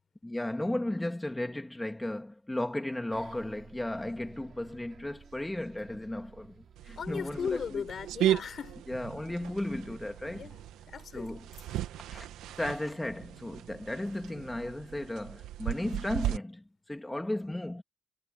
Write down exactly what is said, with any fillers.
Yeah, no one will just uh, let it like uh, lock it in a locker. Like, yeah, I get two percent interest per year. That is enough for me. No Only a one will fool will do actually. that. Speed. Yeah. Yeah, only a fool will do that, right? Yeah, absolutely. So, so as I said, so that, that is the thing now. As I said, uh, money is transient, so it always moves.